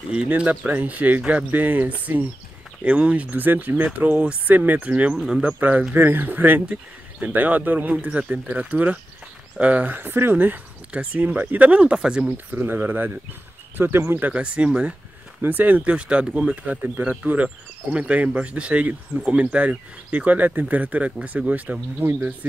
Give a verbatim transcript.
E nem dá para enxergar bem assim, em uns duzentos metros ou cem metros mesmo, não dá para ver em frente. Então eu adoro muito essa temperatura. Uh, frio, né? Cacimba. E também não está fazendo muito frio, na verdade. Só tem muita cacimba, né? Não sei no teu estado como é que está a temperatura. Comenta aí embaixo, deixa aí no comentário. E qual é a temperatura que você gosta muito assim.